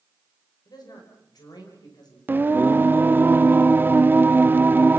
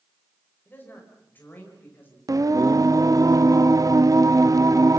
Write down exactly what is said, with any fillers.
He does not drink because he's